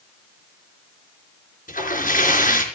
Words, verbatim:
(no speech)